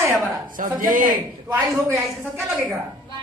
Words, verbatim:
हमारा सब्जेक्ट, तो आई हो गया, इसके साथ क्या लगेगा?